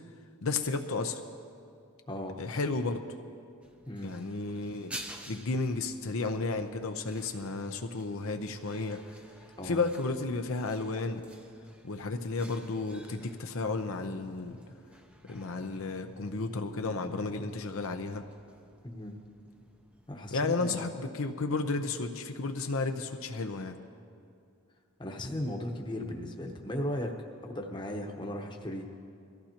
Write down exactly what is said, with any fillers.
ده استجابته اسرع. اه حلو برضه يعني الجيمنج سريع وناعم كده وسلس، مع صوته هادي شويه. في بقى الكاميرات اللي بيبقى فيها الوان والحاجات اللي هي برضو بتديك تفاعل مع ال مع الكمبيوتر وكده ومع البرامج اللي انت شغال عليها. يعني انا انصحك بكيبورد ريد سويتش، في كيبورد اسمها ريد سويتش حلوه يعني. انا حسيت الموضوع كبير بالنسبه لي، طب ما ايه رايك اخدك معايا وانا رايح اشتري